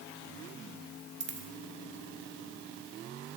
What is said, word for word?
(no speech)